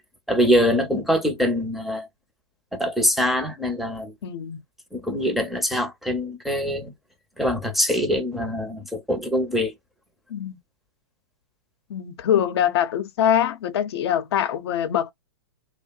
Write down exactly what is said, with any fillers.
Tại bây giờ nó cũng có chương trình uh, đào tạo từ xa đó, nên là ừ. cũng dự định là sẽ học thêm cái cái bằng thạc sĩ để mà phục vụ cho công việc. Ừ. Thường đào tạo từ xa người ta chỉ đào tạo về bậc